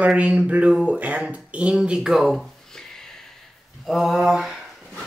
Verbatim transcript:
marine blue and indigo. Uh,